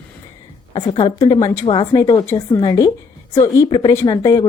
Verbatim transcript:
అసలు కలుపుతుంటే మంచి వాసన అయితే వచ్చేస్తుందండి. సో ఈ ప్రిపరేషన్ అంతా